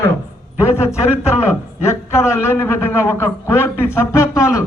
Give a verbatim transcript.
దేశ చరిత్రలో ఎక్కడ లేని విధంగా ఒక కోటి సభ్యత్వాలు